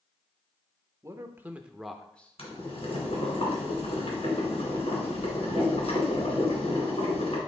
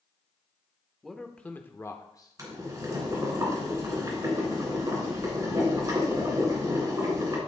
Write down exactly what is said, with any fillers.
What are Plymouth Rocks?